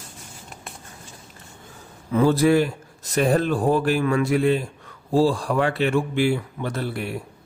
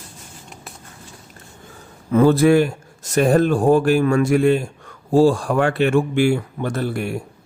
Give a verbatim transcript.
मुझे सहल हो गई मंजिलें, वो हवा के रुख भी बदल गए।